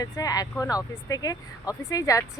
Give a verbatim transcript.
এখন অফিস থেকে অফিসেই যাচ্ছি।